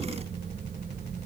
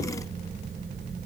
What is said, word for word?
(no speech)